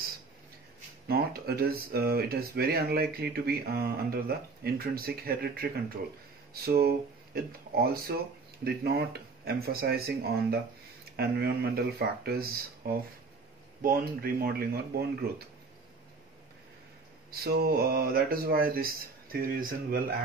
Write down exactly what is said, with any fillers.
not it is uh, it is very unlikely to be uh, under the intrinsic hereditary control. So it also did not emphasizing on the environmental factors of bone remodeling or bone growth. So uh, that is why this theory isn't well